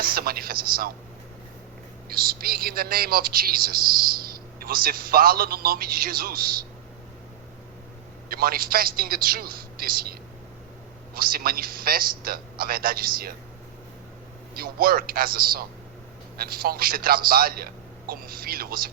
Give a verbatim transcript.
essa manifestação. You speak in the name of Jesus. E você fala no nome de Jesus. You're manifesting the truth this year. Você manifesta a verdade esse ano. You work as a son and function. Você trabalha como um filho, você